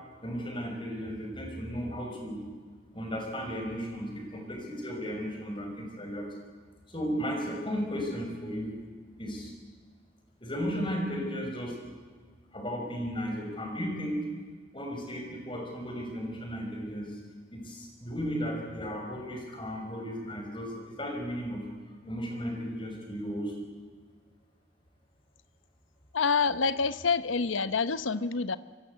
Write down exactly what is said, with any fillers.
emotional intelligence they tend to know how to understand their emotions, the complexity of their emotions and things like that. So my second question for you is is emotional intelligence just about being nice or calm? Do you think when we say people somebody is emotional intelligence, it's do we mean that they are always calm, always nice? Does is that the meaning of emotional intelligence to you also? Uh, like I said earlier, there are just some people that